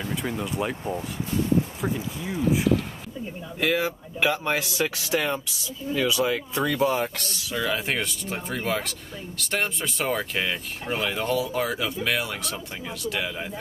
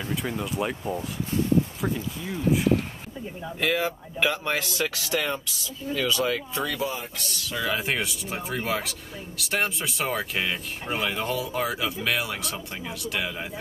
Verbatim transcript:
in between those light poles. Freaking huge. Yep, got my six stamps. It was like three bucks, or I think it was like three bucks. Stamps are so archaic, really. The whole art of mailing something is dead, I think.